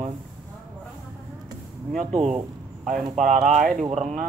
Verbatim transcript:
Nya tuh aya nu pararae di urengan.